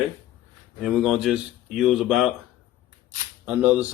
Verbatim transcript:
And we're gonna just use about another